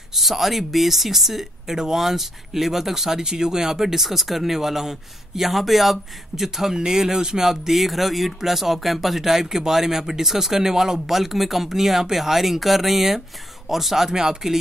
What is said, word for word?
सारी बेसिक से advance level तक सारी चीज़ों को यहाँ पे डिस्कस करने वाला हूँ। यहाँ पे आप जो थंबनेल है उसमें आप देख रहे हो ईट प्लस ऑफ कैंपस ड्राइव के बारे में यहाँ पे डिस्कस करने वाला हूँ। बल्क में कंपनियाँ यहाँ पे हायरिंग कर रही हैं और साथ में आपके लिए